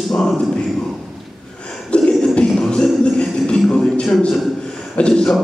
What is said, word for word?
respond to people. Look at the people. Look, look at the people in terms of, I just thought